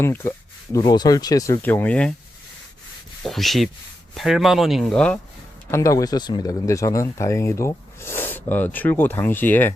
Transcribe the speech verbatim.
으로 설치했을 경우에 구십팔만 원인가 한다고 했었습니다. 근데 저는 다행히도 어, 출고 당시에